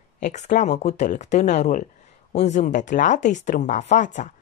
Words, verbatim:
exclamă cu tâlc tânărul. Un zâmbet lat îi strâmba fața.